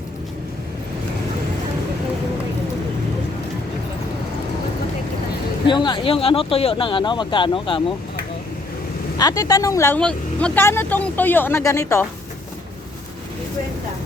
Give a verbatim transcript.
Yung yung ano tuyo ng ano magkano kamo? Ate tanong lang mag, magkano tong tuyo na ganito? fifty.